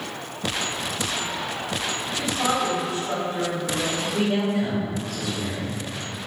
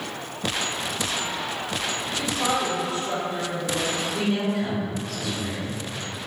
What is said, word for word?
We don't know.